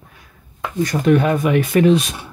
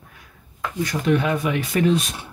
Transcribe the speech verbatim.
We shall do have a fitters